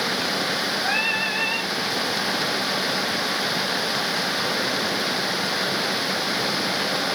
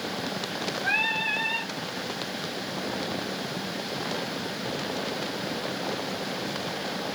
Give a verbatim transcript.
(no speech)